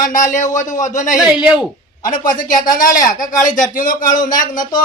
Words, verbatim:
ના લેવું હોય તો વધુ નહીં લેવું અને પછી કેતા ના લે કે કાળી ધરતી નો કાળો નાક નતો